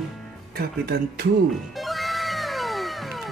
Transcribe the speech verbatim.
Kapitan Two.